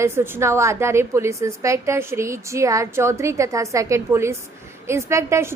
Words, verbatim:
સૂચનાઓ આધારે police inspector Shri ji R Chaudhary તથા સેકન્ડ પોલીસ ઇન્સ્પેક્ટર